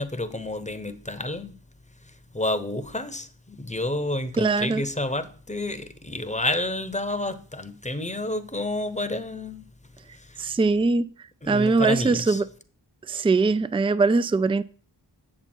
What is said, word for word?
pero como de metal o agujas. Yo encontré que Claro. esa parte igual daba bastante miedo como para, Sí, a mí me para parece niños. súper, sí, a mí me parece súper